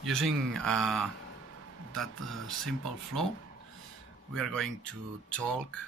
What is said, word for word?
Using uh, that uh, simple flow, we are going to talk